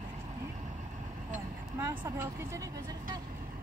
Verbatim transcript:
Olha, massa, o que dizer,